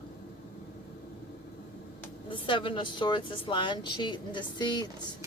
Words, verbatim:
The Seven of Swords is lying, cheating, deceit.